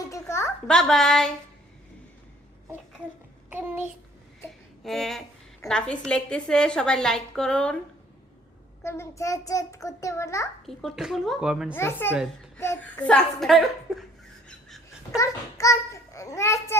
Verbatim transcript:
by হ্যাঁ নাফিস লিখতেছে সবাই লাইক করুন কমেন্ট সাবস্ক্রাইব করতে বলো কি করতে বলবো কমেন্ট সাবস্ক্রাইব সাবস্ক্রাইব কর কর